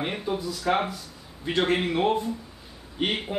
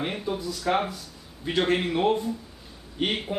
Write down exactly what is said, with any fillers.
todos os cabos, videogame novo e com